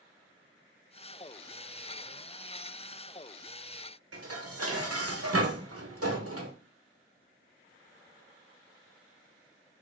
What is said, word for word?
(no speech)